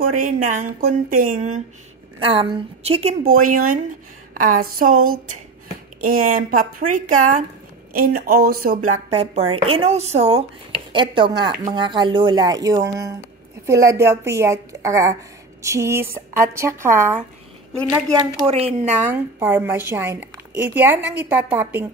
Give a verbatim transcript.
po rin ng konting um, chicken bouillon, uh, salt, and paprika, and also black pepper. And also, ito nga mga kalula, yung Philadelphia uh, cheese at saka linagyan ko rin ng Parmesan. Yan ang itatapping